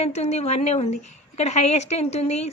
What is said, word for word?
ఎంత ఉంది? వన్ ఉంది. ఇక్కడ హైయెస్ట్ ఎంత ఉంది?